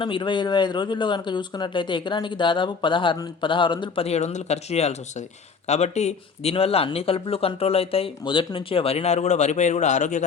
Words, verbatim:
మనం ఇరవై ఇరవై ఐదు రోజుల్లో కనుక చూసుకున్నట్లయితే ఎకరానికి దాదాపు పదహారు పదహారు వందలు పదిహేడు వందలు ఖర్చు చేయాల్సి వస్తుంది. కాబట్టి దీనివల్ల అన్ని కలుపులు కంట్రోల్ అవుతాయి. మొదటి నుంచే వరి నారు కూడా వరి పైరు కూడా ఆరోగ్యకరంగా